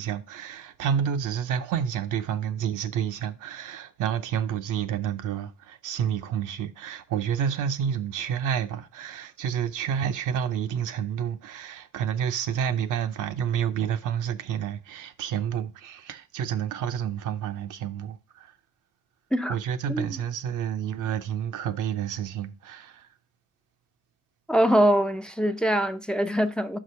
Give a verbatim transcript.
象，他们都只是在幻想对方跟自己是对象，然后填补自己的那个心理空虚。我觉得算是一种缺爱吧，就是缺爱缺到了一定程度，可能就实在没办法，又没有别的方式可以来填补，就只能靠这种方法来填补。我觉得这本身是一个挺可悲的事情。哦，你是这样觉得的吗？